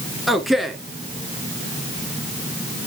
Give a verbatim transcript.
Okay.